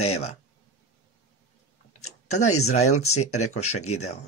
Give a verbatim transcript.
Eva. Tada Izraelci rekoše Gideonu: